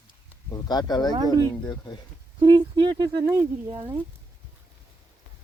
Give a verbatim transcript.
કાંટા લાગ્યો ને દેખાય. ત્રીસ એઠી તો નહીં જ રહ્યા નહીં.